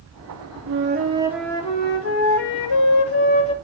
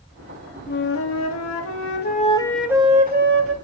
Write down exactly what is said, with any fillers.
(no speech)